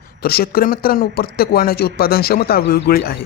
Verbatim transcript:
तर शेतकरी मित्रांनो, प्रत्येक वाहनाची उत्पादन क्षमता वेगवेगळी आहे.